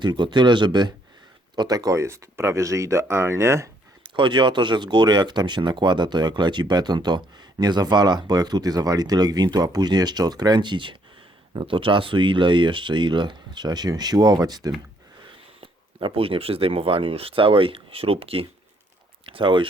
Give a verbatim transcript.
tylko tyle, żeby o tak o jest prawie że idealnie. Chodzi o to, że z góry jak tam się nakłada, to jak leci beton, to nie zawala, bo jak tutaj zawali tyle gwintu, a później jeszcze odkręcić, no to czasu ile i jeszcze ile trzeba się siłować z tym. A później przy zdejmowaniu już całej śrubki, całej